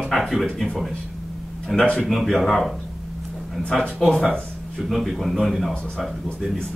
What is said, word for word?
accurate information, and that should not be allowed. And such authors should not be condoned in our society because they mislead.